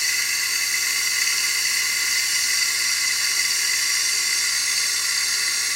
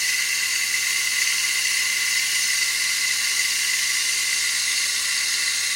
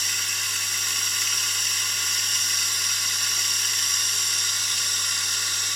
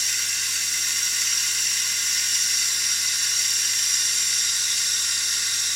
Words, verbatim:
(no speech)